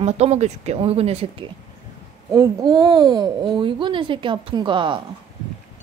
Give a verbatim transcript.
엄마 또 먹여줄게. 어이구 내 새끼. 어이구 어이구 내 새끼 아픈가.